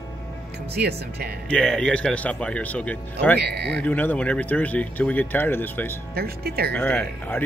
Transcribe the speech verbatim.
Come see us sometime. Yeah, you guys got to stop by here. It's so good. Oh, all right, yeah. We're going to do another one every Thursday until we get tired of this place. Thursday, Thursday. All right.